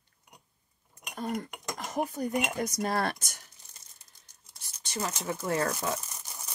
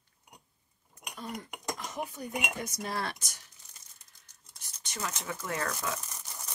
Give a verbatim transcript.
Um, hopefully that is not too much of a glare, but